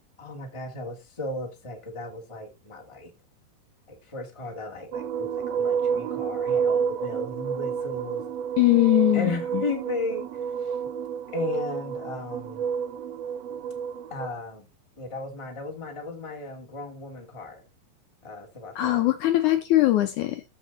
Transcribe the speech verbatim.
Oh my gosh, I was so upset because that was like my like like first car that like like it was like a luxury car. It had all the bells and whistles and Mm. everything. And um uh yeah, that was my that was my that was my um, grown woman car. Uh, so I Oh, felt what kind of Acura was it?